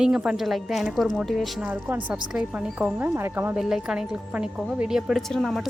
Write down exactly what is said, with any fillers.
நீங்கள் பண்ணுற லைக் தான் எனக்கு ஒரு மோட்டிவேஷனாக இருக்கும். அண்ட் சப்ஸ்கிரைப் பண்ணிக்கோங்க, மறக்காமல் பெல் ஐக்கானை கிளிக் பண்ணிக்கோங்க. வீடியோ பிடிச்சிருந்தா மட்டும்